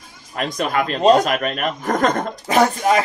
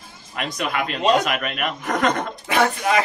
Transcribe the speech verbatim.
I'm so happy on the inside right now. That's